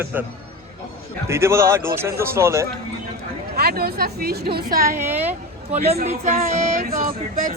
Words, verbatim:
इथे बघा हा डोस्यांचा स्टॉल आहे. हा डोसा फिश डोसा आहे, कोलंबीचा आहे, कुप्याचा